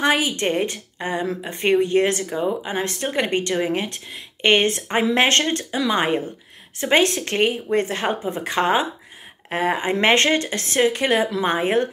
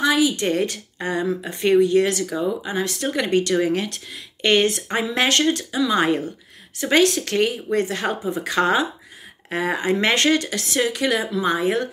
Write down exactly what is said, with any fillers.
I did um, a few years ago, and I'm still going to be doing it, is I measured a mile. So basically, with the help of a car, uh, I measured a circular mile